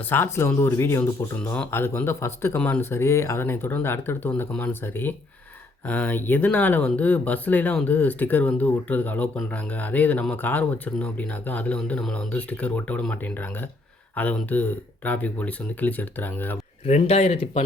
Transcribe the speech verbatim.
ஷார்ட்ஸில் வந்து ஒரு வீடியோ வந்து போட்டிருந்தோம். அதுக்கு வந்து ஃபஸ்ட்டு கமெண்ட் சரி, அதனை தொடர்ந்து அடுத்தடுத்து வந்த கமெண்ட் சரி, எதனால் வந்து பஸ்ஸிலலாம் வந்து ஸ்டிக்கர் வந்து ஒட்டுறதுக்கு அலோவ் பண்ணுறாங்க, அதே இது நம்ம கார் வச்சுருந்தோம் அப்படின்னாக்கா அதில் வந்து நம்மளை வந்து ஸ்டிக்கர் ஒட்ட விட மாட்டேன்றாங்க, அதை வந்து டிராஃபிக் போலீஸ் வந்து கிழிச்சு எடுத்துறாங்க. ரெண்டாயிரத்தி பன்